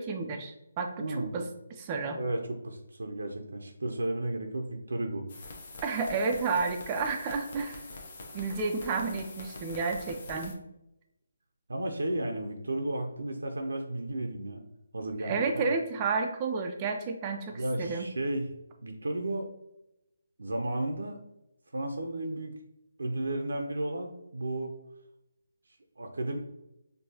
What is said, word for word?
kimdir? Bak bu çok Hmm. basit bir soru. Evet, çok basit bir soru gerçekten. Şıkları söylemene gerek yok. Victor Hugo. Evet, harika. Bileceğini tahmin etmiştim gerçekten. Ama şey yani Victor Hugo hakkında istersen biraz bilgi vereyim ya. Hazır Evet gelmişken. evet, harika olur. Gerçekten çok Ya isterim. şey, Victor Hugo zamanında Fransa'nın en büyük ödüllerinden biri olan bu akademi